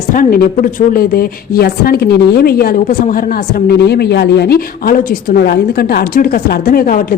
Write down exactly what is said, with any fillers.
అస్త్రాన్ని నేను ఎప్పుడు చూడలేదే, ఈ అస్త్రానికి నేను ఏమి వెయ్యాలి, ఉపసంహరణ అస్త్రం నేను ఏమి వెయ్యాలి అని ఆలోచిస్తున్నాడు. ఎందుకంటే అర్జునుడికి అసలు అర్థమే కావట్లేదు